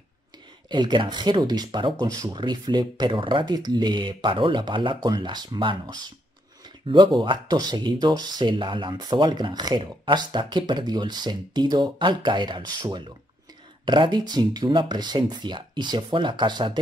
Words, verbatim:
El granjero disparó con su rifle, pero Raditz le paró la bala con las manos. Luego, acto seguido, se la lanzó al granjero, hasta que perdió el sentido al caer al suelo. Raditz sintió una presencia y se fue a la casa de